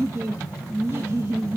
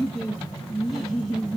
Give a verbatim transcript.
(no speech)